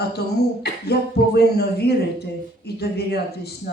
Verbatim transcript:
А тому, як повинно вірити і довірятись нам.